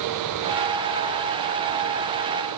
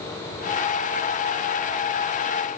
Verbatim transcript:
(no speech)